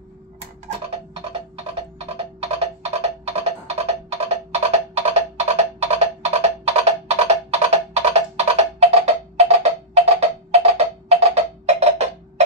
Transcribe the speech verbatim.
(no speech)